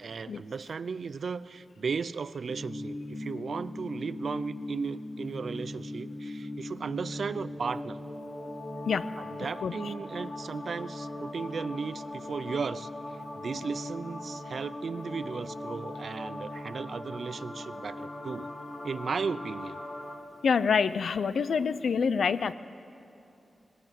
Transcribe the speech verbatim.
And Yes. understanding is the base of relationship. If you want to live long with in in your relationship, you should understand your partner, Yeah, of course. adapting and sometimes putting their needs before yours. These lessons help individuals grow and handle other relationship better too, in my opinion. Yeah, right. What you said is really right.